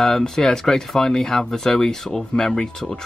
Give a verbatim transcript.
Um, so yeah, it's great to finally have the Zoe sort of memory sort of